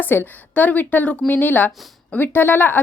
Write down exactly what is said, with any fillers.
असेल तर विठ्ठल रुक्मिणीला विठ्ठलाला